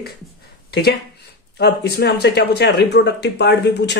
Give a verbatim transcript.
ठीक है। अब इसमें हमसे क्या पूछा है, रिप्रोडक्टिव पार्ट भी पूछा